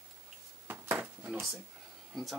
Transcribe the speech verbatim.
We'll see.